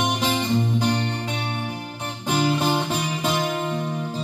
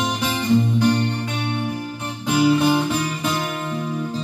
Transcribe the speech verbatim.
(no speech)